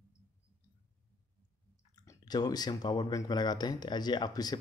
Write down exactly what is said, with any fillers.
जब हम इसे हम पावर बैंक में लगाते हैं तो एज ए आप इसे